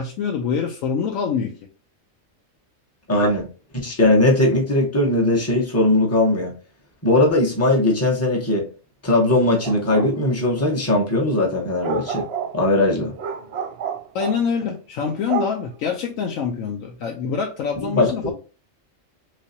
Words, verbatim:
Açmıyordu. Bu herif sorumluluk almıyor ki. Aynen. Hiç yani ne teknik direktör ne de şey sorumluluk almıyor. Bu arada İsmail geçen seneki Trabzon maçını kaybetmemiş olsaydı şampiyonu zaten Fenerbahçe. Averajla. Aynen öyle. Şampiyondu abi. Gerçekten şampiyondu. Yani bırak Trabzon maçını falan.